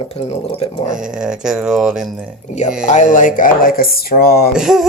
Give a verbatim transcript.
Put in a little bit more. Yeah, get it all in there. Yep. Yeah. I like I like a strong